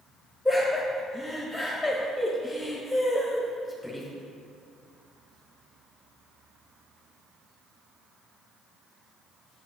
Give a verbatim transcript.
It's pretty.